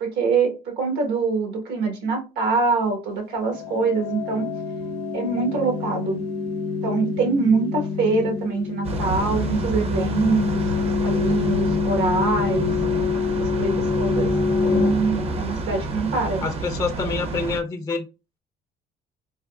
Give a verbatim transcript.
porque por conta do, do clima de Natal, todas aquelas coisas, então é muito lotado. Então tem muita feira também de Natal, muitos eventos ali, horários, as coisas todas. É uma cidade que não para. As pessoas também aprendem a viver